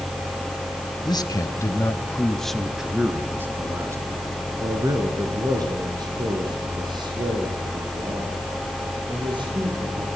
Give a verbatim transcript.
This camp did not prove so dreary as the last one, although it was very exposed and swelled and long, and its food